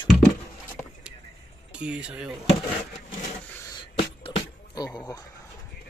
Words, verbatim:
Oke, saya. Oh.